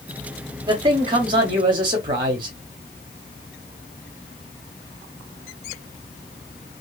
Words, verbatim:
The thing comes on you as a surprise.